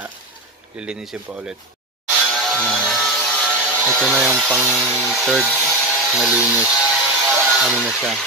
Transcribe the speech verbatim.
lilinisin pa ulit. Ayan. Ito na yung pang third na linis. Ano na siya?